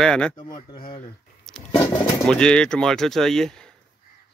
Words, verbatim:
है ना, टमाटर है। मुझे टमाटर चाहिए,